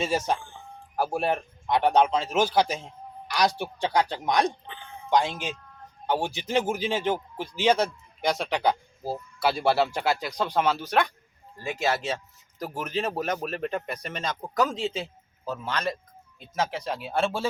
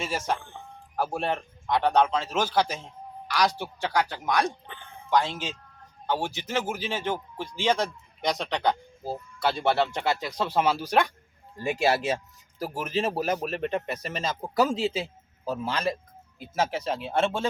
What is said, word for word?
जैसा। अब बोले यार आटा दाल पानी तो रोज खाते हैं, आज तो चकाचक माल पाएंगे। अब वो जितने गुरुजी ने जो कुछ दिया था पैंसठ टका, वो काजू बादाम चकाचक सब सामान दूसरा लेके आ गया। तो गुरुजी ने बोला, बोले बेटा पैसे मैंने आपको कम दिए थे और माल इतना कैसे आ गया? अरे बोले